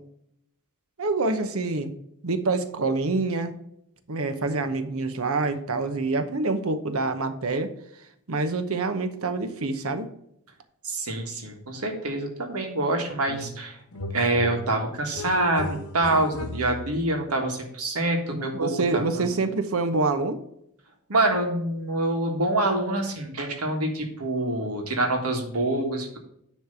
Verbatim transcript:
Eu gosto, assim, de ir pra escolinha, eh, fazer amiguinhos lá e tal, e aprender um pouco da matéria, mas ontem realmente estava difícil, sabe? Sim, sim, com certeza. Eu também gosto, mas é, eu tava cansado e tal, no dia a dia, eu não tava cem por cento, meu corpo Você, você tava. sempre foi um bom aluno? Mano, eu, bom aluno, assim, questão de, tipo, tirar notas boas.